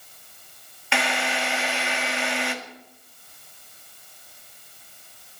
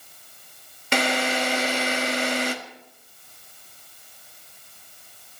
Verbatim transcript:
(no speech)